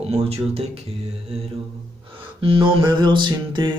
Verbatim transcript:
Como yo te quiero, no me veo sin ti.